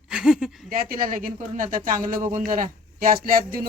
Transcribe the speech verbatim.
द्या तिला लगीन करून आता चांगलं बघून जरा हे असल्यात देऊ